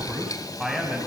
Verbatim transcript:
I am in.